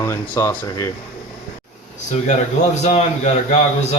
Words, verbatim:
and saucer here. So we got our gloves on, we got our goggles on.